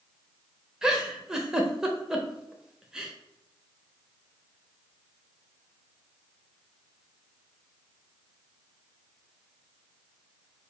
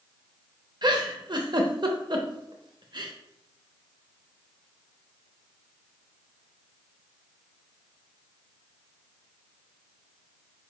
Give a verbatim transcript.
(no speech)